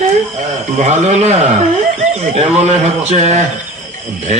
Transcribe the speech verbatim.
ভালো না, মনে হচ্ছে